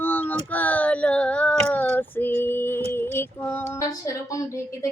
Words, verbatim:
সেরকম ঢেকে